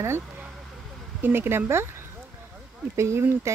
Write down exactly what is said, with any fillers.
இன்றைக்கி நம்ம இப்போ ஈவினிங் டைம்